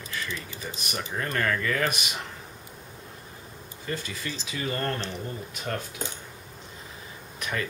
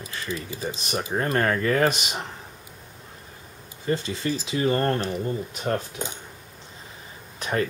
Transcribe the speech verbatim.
Make sure you get that sucker in there, I guess. fifty feet's too long and a little tough to tighten